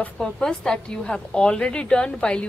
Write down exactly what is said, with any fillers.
of purpose that you have already done while you